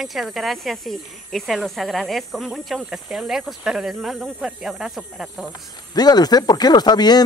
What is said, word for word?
Muchas gracias y, y se los agradezco mucho, aunque estén lejos, pero les mando un fuerte abrazo para todos. Dígale usted por qué lo está viendo.